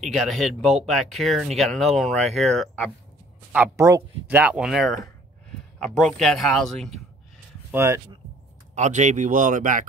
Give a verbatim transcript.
you got a head bolt back here, and you got another one right here. I, I broke that one there. I broke that housing, but I'll J B weld it back